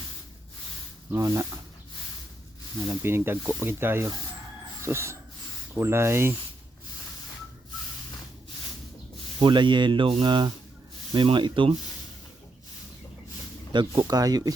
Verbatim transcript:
no na nalang pinigdagko pagid kayo sus kulay kulay yellow nga may mga itom dagko kayo eh